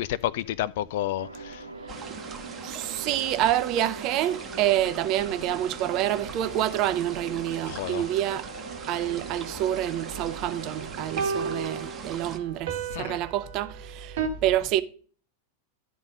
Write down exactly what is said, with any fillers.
¿Viste poquito y tampoco...? Sí, a ver, viajé. Eh, también me queda mucho por ver. Estuve cuatro años en Reino Unido. Bueno. Y vivía al, al sur, en Southampton, al sur de, de Londres, cerca de la costa. Pero sí,